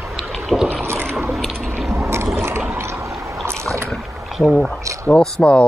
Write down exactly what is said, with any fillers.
So, all small.